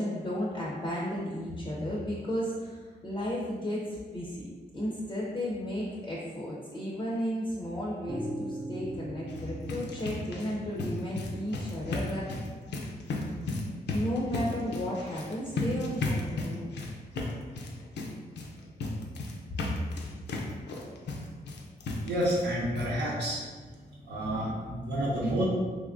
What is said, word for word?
and don't abandon each other because life gets busy. Instead, they make efforts, even in small ways, to stay connected, to check in, and to remind each other that no matter what happens, they are not Yes, and perhaps uh, one of the most